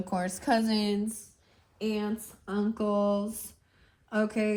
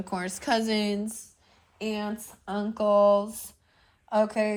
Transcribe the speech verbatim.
Of course, cousins, aunts, uncles. Okay,